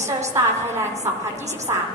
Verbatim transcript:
Star Thailand สองพันยี่สิบสาม